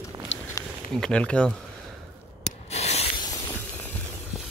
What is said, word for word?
En knaldkade.